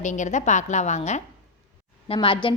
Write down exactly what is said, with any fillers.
அப்படிங்கிறத பார்க்கலாம் வாங்க. நம்ம அர்ஜென்ட்